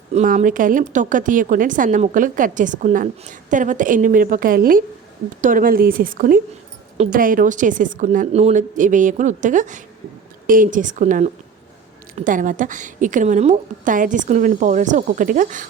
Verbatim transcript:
మామిడికాయలని తొక్క తీయకుండా సన్న ముక్కలుగా కట్ చేసుకున్నాను. తర్వాత ఎండుమిరపకాయలని తొడమలు తీసేసుకుని డ్రై రోస్ట్ చేసేసుకున్నాను. నూనె వేయకుండా ఉత్తగా వేయించేసుకున్నాను. తర్వాత ఇక్కడ మనము తయారు చేసుకున్న పౌడర్స్ ఒక్కొక్కటిగా